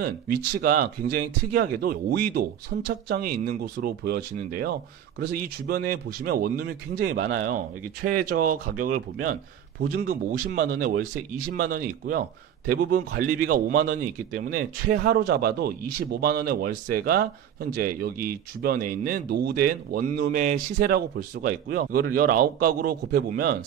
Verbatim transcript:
위치가 굉장히 특이하게도 오이도 선착장에 있는 곳으로 보여지는데요. 그래서 이 주변에 보시면 원룸이 굉장히 많아요. 여기 최저 가격을 보면 보증금 오십만 원에 월세 이십만 원이 있고요. 대부분 관리비가 오만 원이 있기 때문에 최하로 잡아도 이십오만 원의 월세가 현재 여기 주변에 있는 노후된 원룸의 시세라고 볼 수가 있고요. 이거를 십구 가구로 곱해보면